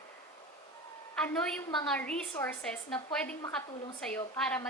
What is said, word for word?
ano yung mga resources na pwedeng makatulong sa'yo para